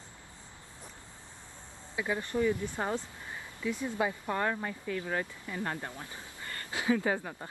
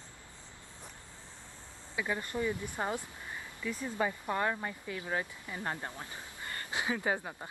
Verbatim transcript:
I gotta show you this house. This is by far my favorite, and not that one. That's not a